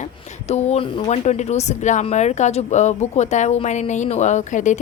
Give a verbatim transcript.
तो वो one twenty rules grammar का जो बुक होता है वो मैंने नहीं ख़रीदे थे,